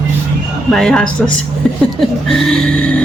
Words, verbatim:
ভাই হাসতেছে।